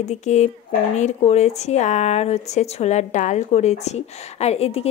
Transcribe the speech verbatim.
এদিকে পনির করেছি আর হচ্ছে ছোলার ডাল করেছি আর এদিকে